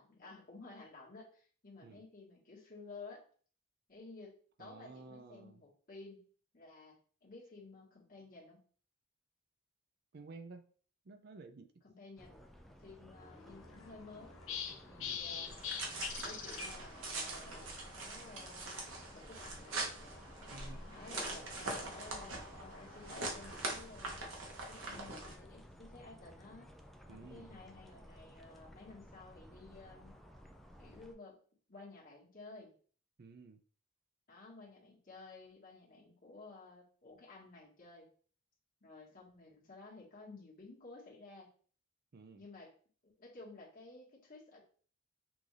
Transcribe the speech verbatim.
À, cũng hơi hành động đó, nhưng mà Ừm. mấy phim mà kiểu thriller á, nếu như tối qua chị mới xem À! một phim là em biết phim, ơ, Companion hông? Quen quen ta, nó nói về cái gì chị? Companion, phim, ơ, nhưng cũng hơi mới, thì, ờ, bên Việt Nam là là có, ơ, tổ chức làm. Nói là một trong cái, ơ, em xem phim dựa trên cái, ơ, cái phim mà em Chướng Thế Ái Tình á, cái Ừm. hai hai thằng này, ờ, mấy năm sau thì đi, ơ, kiểu, b qua nhà bạn chơi. Ừm. Đó, qua nhà bạn chơi, qua nhà bạn của, ơ, của cái anh này chơi, rồi xong rồi sau đó thì có nhiều biến cố xảy ra. Ừm. Nhưng mà nói chung là cái cái twist ở